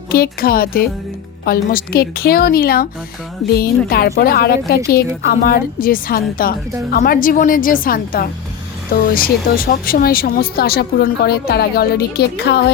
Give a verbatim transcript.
Cake খাওয়াতে। Almost cake খেয়েও নিলাম। দেন তারপরে আর একটা কেক আমার যে শান্তা, আমার জীবনের যে শান্তা, তো সে তো সব সময় সমস্ত আশা পূরণ করে। তার আগে অলরেডি কেক খাওয়া হয়ে